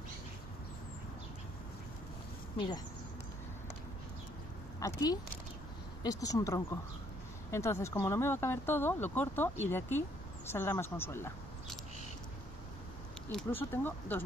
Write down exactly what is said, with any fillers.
Mira, aquí esto es un tronco, entonces como no me va a caber todo, lo corto y de aquí saldrá más con suelda. Incluso tengo dos.